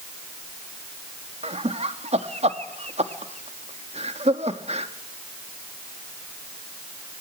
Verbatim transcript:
(no speech)